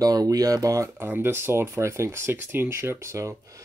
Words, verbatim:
dollar Wii I bought. Um, this sold for, I think, sixteen shipped, so